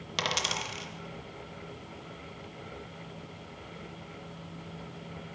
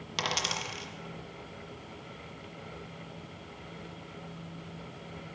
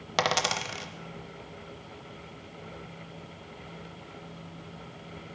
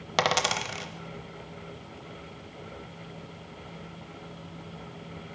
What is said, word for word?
(no speech)